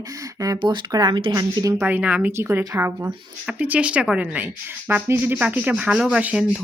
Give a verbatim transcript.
Post করা আমি তো হ্যান্ড ফিডিং পারি না, আমি কি করে খাওয়াবো। আপনি চেষ্টা করেন নাই, বা আপনি যদি পাখিকে ভালোবাসেন